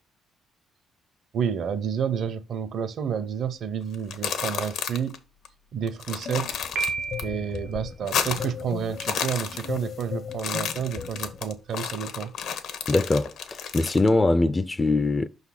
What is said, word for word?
Oui, à dix heures, déjà, je vais prendre une collation, mais à dix heures, c'est vite vu. Je vais prendre un fruit, des fruits secs, et basta. Peut-être que je prendrai un checker. Le checker, des fois, je le prends le matin, des fois, je le prends l'après-midi, ça dépend. D'accord. Mais sinon, à midi, tu